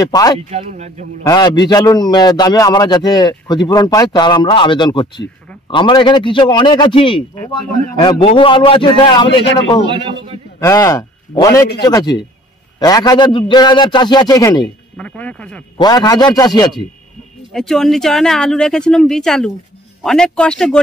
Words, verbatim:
পায়, হ্যাঁ বিচালুন দামে আমরা যাতে ক্ষতিপূরণ পাই তার আমরা আবেদন করছি। আমরা এখানে কৃষক অনেক আছি, হ্যাঁ বহু আলু আছে স্যার আমাদের এখানে বহু, হ্যাঁ অনেক কৃষক আছে, এক হাজার দেড় হাজার চাষি আছে এখানে, কয়েক হাজার চাষি আছে। চণ্ডীচরণে আলু রেখেছিলাম বীজ আলু, অনেক কষ্টে